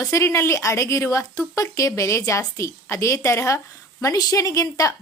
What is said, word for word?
ಮೊಸರಿನಲ್ಲಿ ಅಡಗಿರುವ ತುಪ್ಪಕ್ಕೆ ಬೆಲೆ ಜಾಸ್ತಿ. ಅದೇ ತರಹ ಮನುಷ್ಯನಿಗಿಂತ